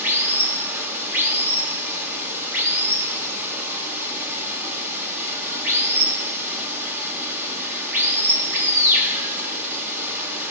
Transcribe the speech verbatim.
(no speech)